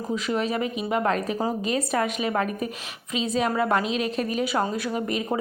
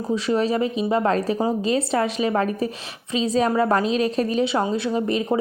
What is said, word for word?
খুশি হয়ে যাবে। কিংবা বাড়িতে কোনো গেস্ট আসলে বাড়িতে ফ্রিজে আমরা বানিয়ে রেখে দিলে সঙ্গে সঙ্গে বের করে